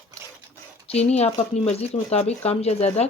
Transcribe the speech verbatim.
चीनी आप अपनी मर्ज़ी के मुताबिक कम या ज़्यादा